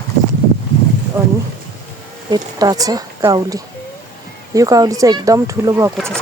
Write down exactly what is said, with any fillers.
अनि यता छ काउली। यो काउली चाहिँ एकदम ठुलो भएको छ।